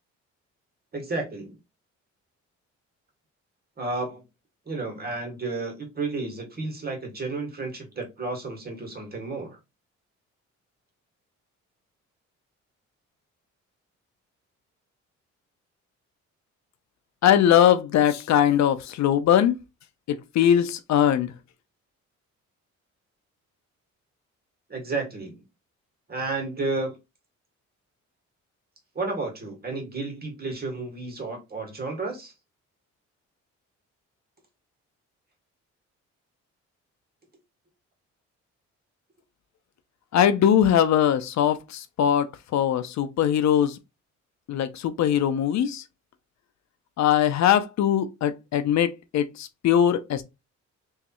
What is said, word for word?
Exactly. Uh, you know, and uh, it really is. It feels like a genuine friendship that blossoms into something more. I love that kind of slow burn. It feels earned. Exactly. And uh, what about you? Any guilty pleasure movies or, or genres? I do have a soft spot for superheroes, like superhero movies. I have to ad- admit it's pure